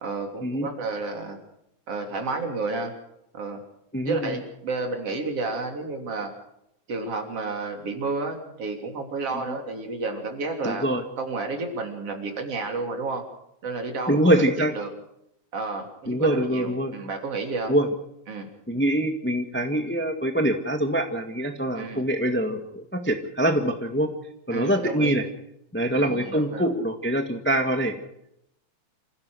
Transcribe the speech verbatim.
ờ, cũng cũng Ừm. rất là là, ờ, thoải mái trong người ha. Ờ, Ừm với hứm, ừm. lại b mình nghĩ bây giờ á, nếu như mà trường hợp mà bị mưa á, thì cũng hông phải Ừm lo hứm. nữa, tại vì bây giờ mình cảm giác Đúng là rồi. công nghệ nó giúp mình làm việc ở nhà luôn rồi, đúng hông? Nên là đi đâu Đúng cũng rồi, làm chính việc xác. được, ờ, nó giúp Đúng ích rồi, rất là đúng rồi, nhiều. đúng rồi. Ừm, bạn có nghĩ vậy hông? Đúng rồi. Ừm. Mình nghĩ mình khá nghĩ, ơ, với quan điểm khá giống bạn là mình nghĩ là cho là Ừm. công nghệ bây giờ cũng phát triển khá là vượt bậc rồi, đúng không? Và nó rất Ừm, là tiện đồng ý. nghi này. Đấy, nó là một cái Ừm, công đúng rồi, đúng. cụ nó khiến cho chúng ta có thể